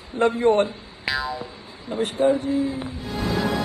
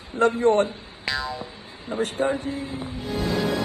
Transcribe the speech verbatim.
Love you all, नमस्कार जी।